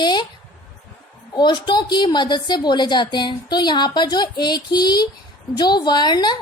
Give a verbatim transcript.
ओष्ठों की मदद से बोले जाते हैं। तो यहाँ पर जो एक ही जो वर्ण